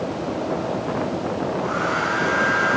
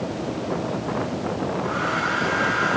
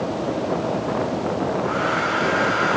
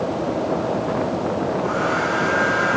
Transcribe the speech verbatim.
(no speech)